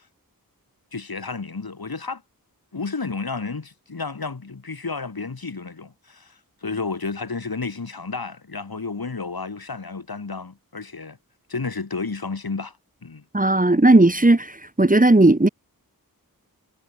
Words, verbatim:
就写他的名字。我觉得他不是那种让人让让必须要让别人记住那种。所以说，我觉得他真是个内心强大，然后又温柔啊，又善良，又担当，而且真的是德艺双馨吧。嗯。啊，那你是，我觉得你那。